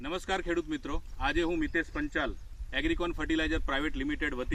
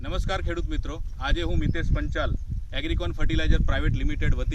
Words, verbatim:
નમસ્કાર ખેડૂત મિત્રો, આજે હું Mitesh Panchal એગ્રીકોન fertiliser private limited વતી